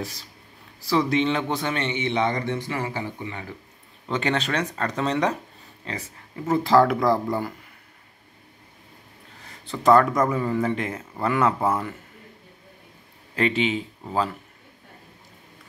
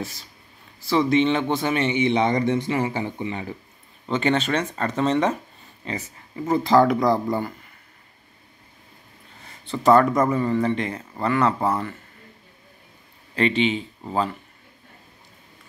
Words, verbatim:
So దీనిల కోసమే ఈ లాగరిథమ్స్ను కనుక్కున్నాడు. ఓకేనా స్టూడెంట్స్, అర్థమైందా? ఎస్. ఇప్పుడు third problem. So third problem ఏంటంటే వన్ అపాన్ ఎయిటీ వన్